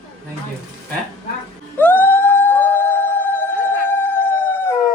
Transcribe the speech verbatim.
Thank you. Eh?